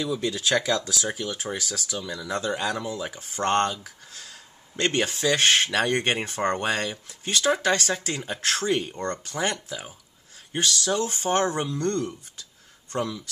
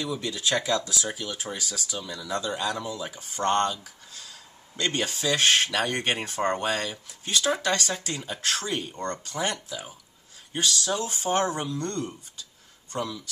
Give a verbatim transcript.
would be to check out the circulatory system in another animal like a frog, maybe a fish. Now you're getting far away. If you start dissecting a tree or a plant, though, you're so far removed from